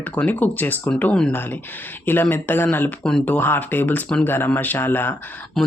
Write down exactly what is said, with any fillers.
పెట్టుకొని కుక్ చేసుకుంటూ ఉండాలి. ఇలా మెత్తగా నలుపుకుంటూ half table spoon garam masala,